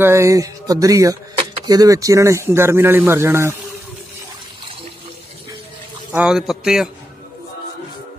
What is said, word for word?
पद्धरी आ इहदे विच इन्हां ने गर्मी नाल ही मर जाना आ। आ उहदे पत्ते आ